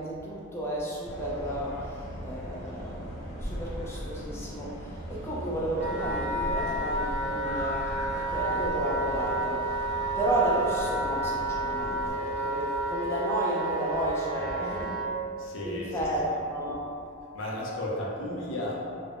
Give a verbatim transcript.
Tutto è super, eh, super costosissimo. E comunque volevo tornare in però da lusso no, sinceramente, perché come da noi anche da voi c'è sì, fermo. Ma ascolta, Puglia